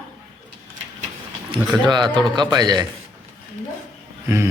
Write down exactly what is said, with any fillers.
જો આ થોડું કપાઈ જાય. હમ